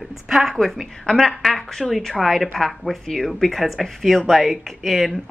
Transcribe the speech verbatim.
It's pack with me. I'm gonna actually try to pack with you because I feel like in